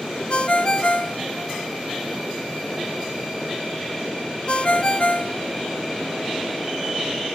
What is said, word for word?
(no speech)